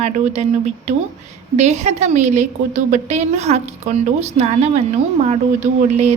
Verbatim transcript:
ಮಾಡುವುದನ್ನು ಬಿಟ್ಟು ದೇಹದ ಮೇಲೆ ಕೂತು ಬಟ್ಟೆಯನ್ನು ಹಾಕಿಕೊಂಡು ಸ್ನಾನವನ್ನು ಮಾಡುವುದು ಒಳ್ಳೆಯದು.